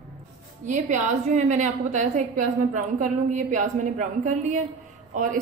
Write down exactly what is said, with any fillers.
ये प्याज जो है मैंने आपको बताया था एक प्याज मैं ब्राउन कर लूँगी, ये प्याज मैंने ब्राउन कर लिया है और